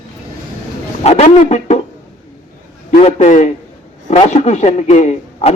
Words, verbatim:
ಅದನ್ನು ಬಿಟ್ಟು ಇವತ್ತೇ ಪ್ರಾಸಿಕ್ಯೂಷನ್ಗೆ